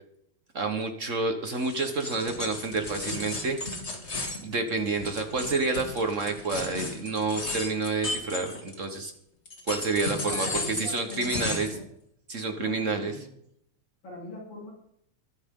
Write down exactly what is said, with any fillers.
A mucho, o sea, muchas personas se pueden ofender fácilmente dependiendo, o sea, ¿cuál sería la forma adecuada? De- no termino de descifrar, entonces, ¿cuál sería la forma? Porque si son criminales, si son criminales,